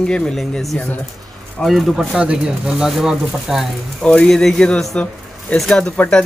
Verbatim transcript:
ये मिलेंगे इसके अंदर। और ये दुपट्टा देखिए लाजवाब दुपट्टा है। और ये देखिए दोस्तों इसका दुपट्टा